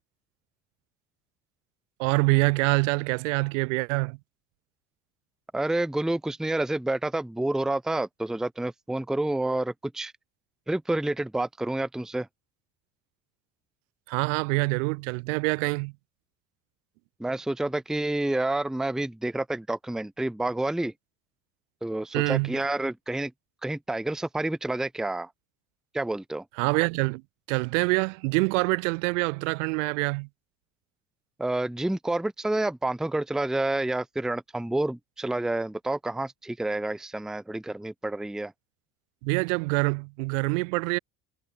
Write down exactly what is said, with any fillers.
और भैया क्या हाल चाल, कैसे याद किए भैया? अरे गुलू, कुछ नहीं यार, ऐसे बैठा था, बोर हो रहा था तो सोचा तुम्हें फोन करूं और कुछ ट्रिप रिलेटेड बात करूं यार तुमसे। हाँ हाँ भैया, जरूर चलते हैं भैया कहीं। मैं सोचा था कि यार मैं भी देख रहा था एक डॉक्यूमेंट्री बाघ वाली। तो सोचा कि हम्म। यार कहीं कहीं टाइगर सफारी पे चला जाए क्या? क्या बोलते हो? हाँ भैया, चल चलते हैं भैया, जिम कॉर्बेट चलते हैं भैया, उत्तराखंड में है भैया। अ, जिम कॉर्बेट चला जाए या बांधवगढ़ चला जाए या फिर रणथंबोर चला जाए? बताओ कहाँ ठीक रहेगा, इस समय थोड़ी गर्मी पड़ रही है। भैया जब गर, गर्मी पड़ रही है